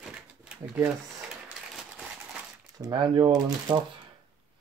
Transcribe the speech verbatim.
I guess the manual and stuff.